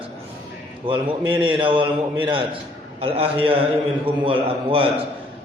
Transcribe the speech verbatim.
wal mu'minina wal mu'minat al ahya'i minhum wal amwat